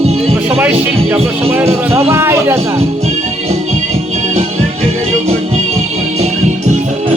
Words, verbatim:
সবাই শিল্পী, আমরা সবাই সবাই রাজা।